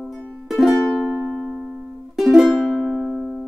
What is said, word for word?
(no speech)